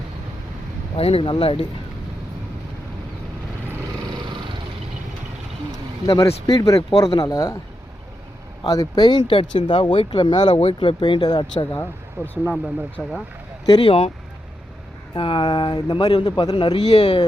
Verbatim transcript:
பையனுக்கு நல்ல அடி. இந்த மாதிரி ஸ்பீட் பிரேக் போகிறதுனால அது பெயிண்ட் அடிச்சிருந்தா ஒயிட் கலர் மேலே ஒயிட் கலர் பெயிண்ட் எதாவது அடித்தாக்கா ஒரு சுண்ணாம்பு மாதிரி அடித்தாக்கா தெரியும். இந்த மாதிரி வந்து பார்த்தீங்கன்னா நிறைய